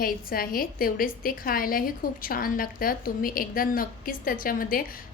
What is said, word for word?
घ्यायचं आहे, तेवढेच ते खायलाही खूप छान लागतात. तुम्ही एकदा नक्कीच त्याच्यामध्ये